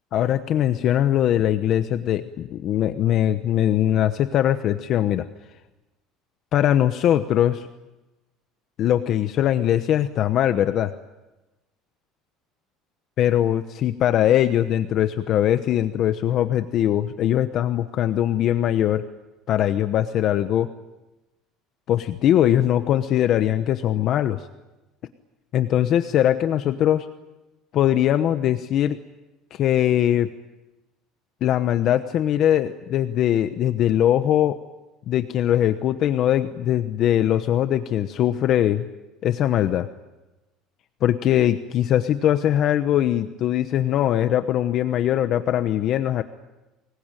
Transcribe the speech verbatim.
Ahora que mencionas lo de la iglesia, te, me, me, me hace esta reflexión. Mira, para nosotros lo que hizo la iglesia está mal, ¿verdad? Pero si para ellos, dentro de su cabeza y dentro de sus objetivos, ellos estaban buscando un bien mayor, para ellos va a ser algo positivo. Ellos no considerarían que son malos. Entonces, ¿será que nosotros podríamos decir que la maldad se mire desde, desde el ojo de quien lo ejecuta y no de- desde los ojos de quien sufre esa maldad? Porque quizás si tú haces algo y tú dices, no, era por un bien mayor, era para mi bien, no es